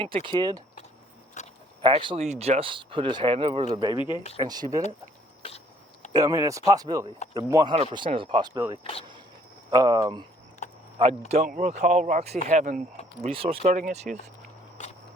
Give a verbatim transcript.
think the kid actually just put his hand over the baby gate and she bit it? I mean, it's a possibility. one hundred percent is a possibility. Um, I don't recall Roxy having resource guarding issues.